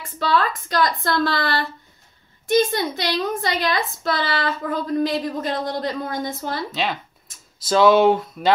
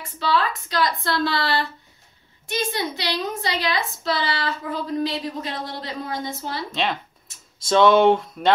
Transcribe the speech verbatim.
Xbox. Got some uh, decent things, I guess, but uh, we're hoping maybe we'll get a little bit more in this one. Yeah. So now